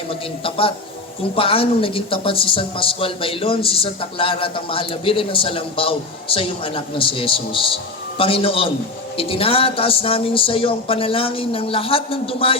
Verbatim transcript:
maging tapat. Kung paanong naging tapat si San Pascual Bailon, si Santa Clara at ang mahal na Birhen ng Salambaw sa iyong anak na si Jesus. Panginoon, itinataas namin sa iyo ang panalangin ng lahat ng dumayo